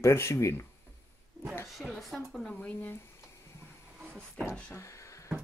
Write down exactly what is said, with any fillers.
Sper și vin. Da, și lăsăm până mâine să stea așa.